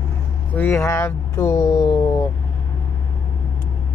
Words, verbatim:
we have to